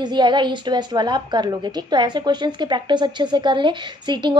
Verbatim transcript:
Easy आएगा, east west वाला आप कर लोगे। ठीक, तो ऐसे क्वेश्चंस की प्रैक्टिस अच्छे से कर लें। सीटिंग